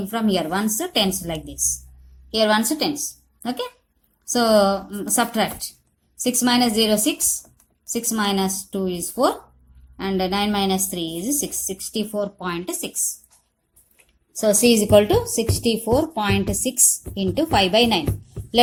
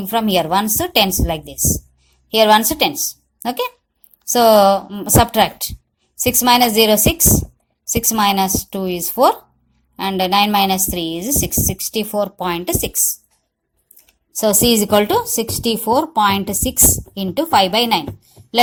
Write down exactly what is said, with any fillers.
from here, ones tens like this. Here ones tens. Okay. So subtract. six minus zero, six. six minus two is four. And nine minus three is six. sixty-four point six. So C is equal to sixty-four point six into five by nine.